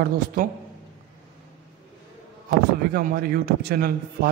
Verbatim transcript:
दोस्तों, आप सभी का हमारे यूट्यूब चैनल